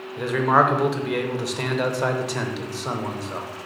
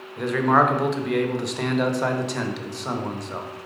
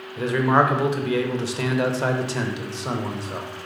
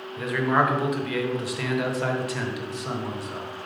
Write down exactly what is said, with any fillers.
It is remarkable to be able to stand outside the tent and sun oneself.